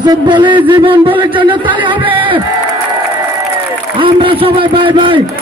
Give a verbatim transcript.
বলে জীবন বলে জন্য তাই হবে। আমরা সবাই বাই বাই।